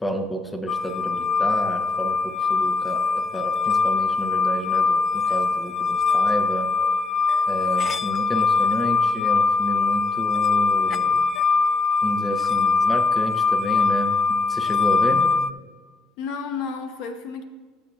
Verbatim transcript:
Fala um pouco sobre a ditadura militar, fala um pouco sobre o ca- fala principalmente, na verdade, né, do- no caso do Rubens Paiva. É um filme muito emocionante, é um filme muito, vamos dizer assim, marcante também, né? Você chegou a ver? Não, não, foi o filme.